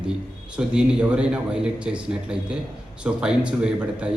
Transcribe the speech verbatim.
So దీన్ని ఎవరైనా violate చేసినట్లయితే సో ఫైన్స్ వేయబడతాయి.